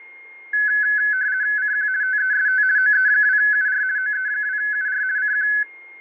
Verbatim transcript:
(no speech)